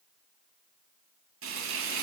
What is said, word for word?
(no speech)